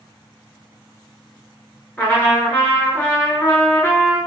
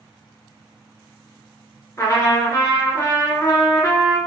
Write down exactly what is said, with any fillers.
(no speech)